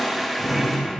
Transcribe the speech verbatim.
(no speech)